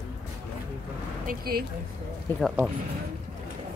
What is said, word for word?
Thank you. He got off.